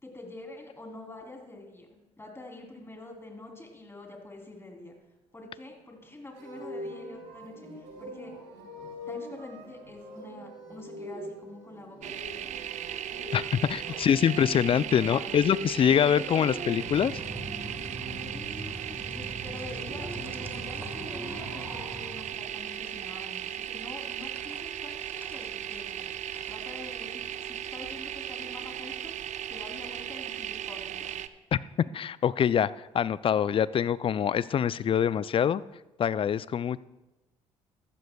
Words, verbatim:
que te lleven o no vayas de día. Trata de ir primero de noche y luego ya puedes ir de día. ¿Por qué? ¿Por qué no primero de día y luego de noche? Porque Times Square de noche es una... uno se queda así como con la boca. Sí, es impresionante, ¿no? ¿Es lo que se llega a ver como en las películas? Ok, ya, anotado, ya tengo como, esto me sirvió demasiado, te agradezco mucho.